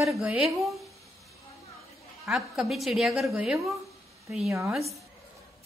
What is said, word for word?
गए हो? आप कभी चिड़ियाघर गए हो? तो यस,